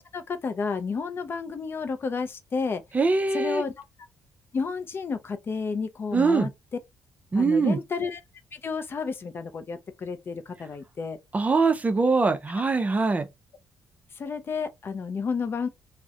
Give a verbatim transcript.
者の方が日本の番組を録画して、それをへえ。なんか、日本人の家庭にこううん。回って、うあのレん。ンタルビデオサービスみたいなことやってくれている方がいてああ、すごい。はいはい。それであの日本のばん